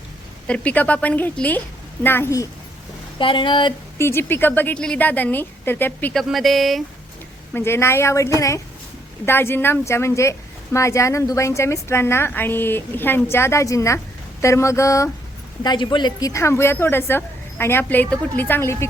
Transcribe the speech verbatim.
तर पिकअप आपण घेतली नाही, कारण ती जी पिकअप बघितलेली दादांनी तर त्या पिकअपमध्ये म्हणजे नाही आवडली नाही. दाजींना आमच्या म्हणजे माझ्या नंदुबाईंच्या मिस्टरांना आणि ह्यांच्या दाजींना. तर मग दाजी बोललेत की थांबूया थोडंसं आणि आपल्या इथं कुठली चांगली पिक